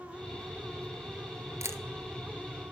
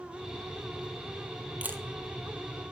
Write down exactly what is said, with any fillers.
(no speech)